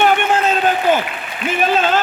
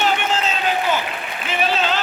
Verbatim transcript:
ಅಭಿಮಾನ ಇರಬೇಕು. ನೀವೆಲ್ಲ